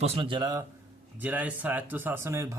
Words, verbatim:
প্রশ্ন, জেলা জেলায় স্বায়ত্তশাসনের